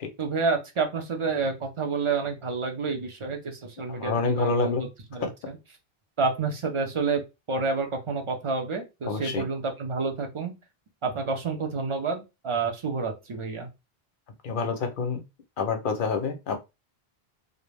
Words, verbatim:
তো ভাইয়া আজকে আপনার সাথে অ্যা কথা বলে অনেক ভাল লাগলো এই বিষয়ে যে সোশ্যাল মিডিয়া আমার অনেক ভালো লাগলো। তো আপনার সাথে আসলে পরে আবার কখনো কথা হবে। তো সেই অবশ্যই। পর্যন্ত আপনি ভালো থাকুন। আপনাকে অসংখ্য ধন্যবাদ। আ শুভরাত্রি ভাইয়া। আপনিও ভালো থাকুন। আবার কথা হবে। আপ